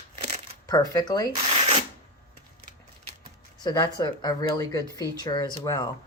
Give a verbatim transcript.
perfectly. So that's a, a really good feature as well.